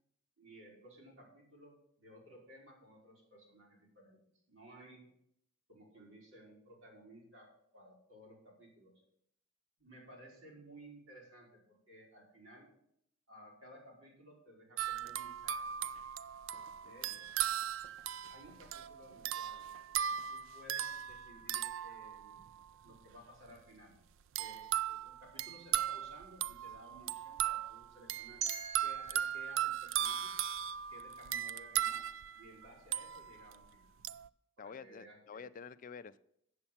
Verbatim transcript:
y el próximo capítulo de otro tema con otros personajes diferentes. No hay, como quien dice, un protagonista para todos los capítulos. Me parece muy interesante porque al final uh, cada capítulo te deja como un mensaje de ellos. Hay un capítulo en el cual tú puedes decidir eh, lo que va a pasar al final. Que el capítulo se va pausando y te da una opción para tú seleccionar qué hace, qué hace el personaje, qué del camino debe tomar, y en base a eso llega a un final. La voy a, la voy a tener que ver.